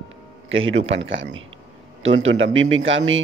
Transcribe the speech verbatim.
kehidupan kami. Tuntun dan bimbing kami